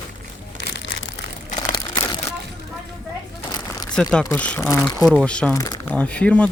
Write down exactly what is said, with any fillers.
Це також а, хороша а, фірма.